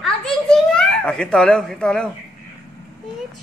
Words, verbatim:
เอาจริงๆนะอ่ะเขียนต่อเร็วเขียนต่อเร็ว